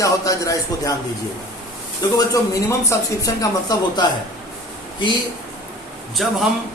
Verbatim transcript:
क्या होता है जरा इसको ध्यान दीजिएगा। देखो बच्चों, मिनिमम सब्सक्रिप्शन का मतलब होता है कि जब हम